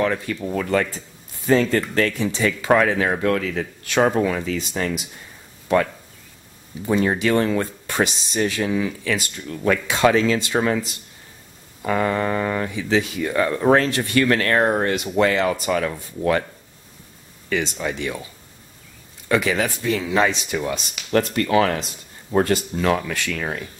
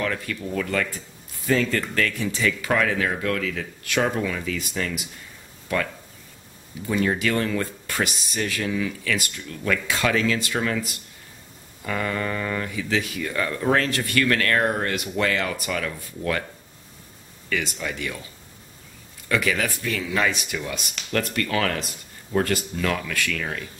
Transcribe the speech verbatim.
A lot of people would like to think that they can take pride in their ability to sharpen one of these things, but when you're dealing with precision, instru like cutting instruments, uh, the uh, range of human error is way outside of what is ideal. Okay, that's being nice to us. Let's be honest, we're just not machinery.